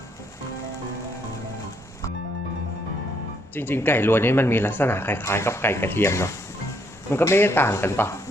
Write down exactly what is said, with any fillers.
จริงๆไก่รวนนี่มันมีลักษณะคล้ายๆกับไก่กระเทียมเนาะมันก็ไม่ได้ต่างกันปะ